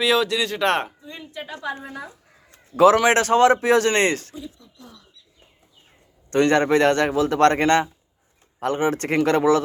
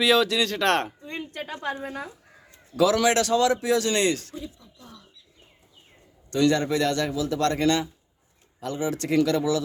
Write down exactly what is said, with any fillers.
প্রিয় জিনিস এটা তুহিন যেটা পারবে না গরমে এটা সবার প্রিয় জিনিস তুহিন যারা পেয়ে দেখা যাক বলতে পারে কিনা ভালো করে চেকিং করে বলো।